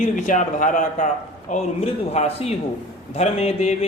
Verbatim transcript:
विचारधारा का और मृदुभाषी हो। धर्मे देवे